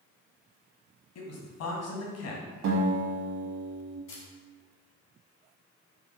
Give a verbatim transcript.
It was the fox and the cat.